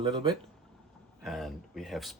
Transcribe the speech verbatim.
a little bit, and we have